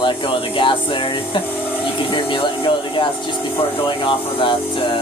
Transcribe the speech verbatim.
Let go of the gas there. You can hear me letting go of the gas just before going off of that uh